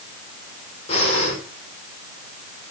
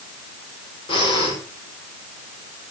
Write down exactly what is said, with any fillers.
(no speech)